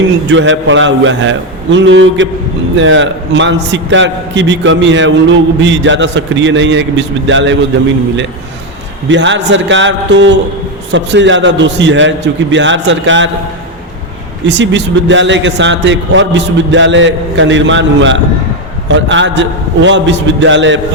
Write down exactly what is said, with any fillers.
जो है पड़ा हुआ है, उन लोगों के मानसिकता की भी कमी है, उन लोग भी ज़्यादा सक्रिय नहीं है कि विश्वविद्यालय को ज़मीन मिले। बिहार सरकार तो सबसे ज़्यादा दोषी है, क्योंकि बिहार सरकार इसी विश्वविद्यालय के साथ एक और विश्वविद्यालय का निर्माण हुआ और आज वह विश्वविद्यालय